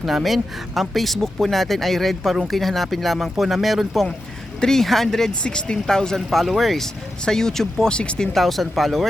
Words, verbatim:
namin. Ang Facebook po natin ay Red Parungkin. Hanapin lamang po na meron pong three hundred sixteen thousand followers. Sa YouTube po, sixteen thousand followers.